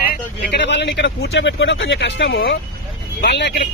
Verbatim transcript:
ఇక్కడ వాళ్ళని ఇక్కడ కూర్చోబెట్టుకోవడం కొంచెం కష్టము. వాళ్ళని ఇక్కడ